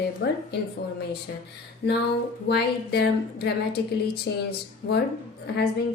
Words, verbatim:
information. Now, why the grammatically changed word has been